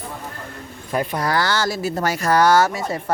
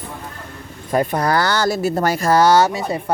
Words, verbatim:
สายฟ้าเล่นดินทำไมครับไม่สายฟ้า